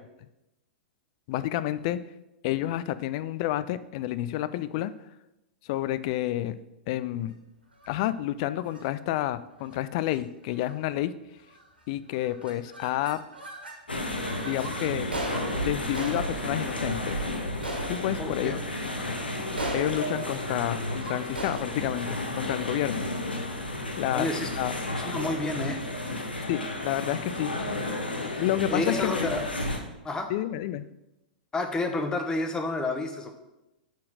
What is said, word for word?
Básicamente, ellos hasta tienen un debate en el inicio de la película sobre que, em, ajá, luchando contra esta, contra esta ley, que ya es una ley y que pues ha, digamos que, desvivido a personas inocentes. Y pues por ello, ellos luchan contra, contra el sistema, prácticamente, contra el gobierno. La, Oye, sí, la, suena muy bien, ¿eh? Sí, la verdad es que sí. Lo que pasa es que... Dónde... Ajá. Sí, dime, dime. Ah, quería preguntarte, ¿y esa dónde la viste?